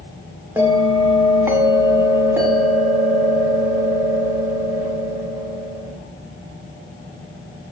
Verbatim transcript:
(no speech)